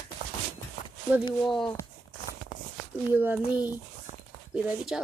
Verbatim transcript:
Love you all. You love me. We love each other.